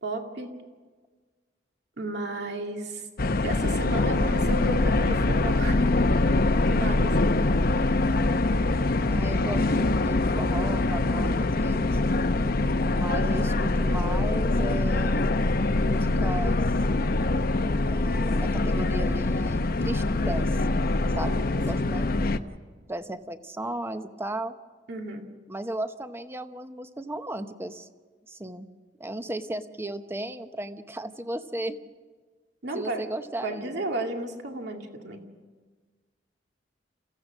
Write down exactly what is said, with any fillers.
pop, mas essa semana eu comecei a tocar de forró. Eu gosto de forró, pagode, mas eu escuto mais é, músicas da categoria de triste dance, sabe? Eu gosto mais das reflexões e tal. Uhum. Mas eu gosto também de algumas músicas românticas, sim. Eu não sei se as que eu tenho para indicar, se você, não, se pode, você gostar. Pode dizer, eu gosto de música romântica também.